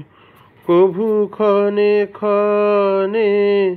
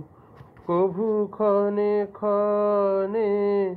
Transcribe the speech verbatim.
কভু ক্ষণে ক্ষণে